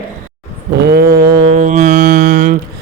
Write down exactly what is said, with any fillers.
ஓம்